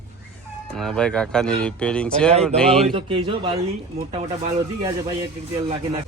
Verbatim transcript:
હા ભાઈ કાકાની રિપેરિંગ છે. તો કેજો બાલની મોટા મોટા બાલ વધી ગયા છે ભાઈ, એક એક તેલ નાખી નાખ.